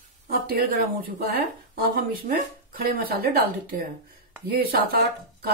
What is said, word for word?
अब तेल गर्म हो चुका है। अब हम इसमें खड़े मसाले डाल देते हैं। ये सात आठ